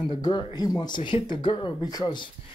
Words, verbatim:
And the girl, he wants to hit the girl because